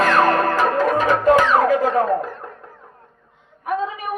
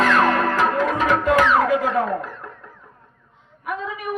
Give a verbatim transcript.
ಹಾಗಾದ್ರೆ ನೀವು